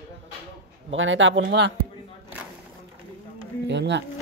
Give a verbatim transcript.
Baka naitapon mo na. Yun nga.